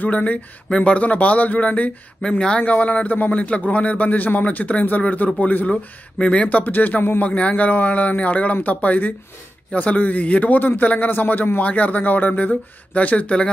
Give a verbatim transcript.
చూడండి, మేము పడుతున్న బాధలు చూడండి. మేము న్యాయం కావాలని అడిగితే మమ్మల్ని ఇట్లా గృహ నిర్బంధం చేసి మమ్మల్ని చిత్రహింసలు పెడుతున్నారు పోలీసులు. మేము ఏం తప్పు చేసినాము, మాకు న్యాయం కావాలని అడగడం తప్ప ఇది. అసలు ఎటు పోతుంది తెలంగాణ సమాజం మాకే అర్థం కావడం లేదు. దయచేసి తెలంగాణ